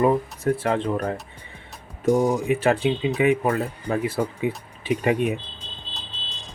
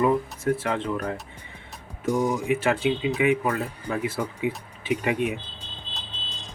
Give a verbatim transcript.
से चार्ज हो रहा है, तो ये चार्जिंग पिन का ही फॉल्ट है, बाकी सब ठीक ठाक ही है।